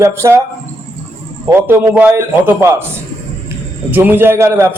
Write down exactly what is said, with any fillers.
ব্যবসা, automobile, auto parts, জমি জায়গার ব্যবসা।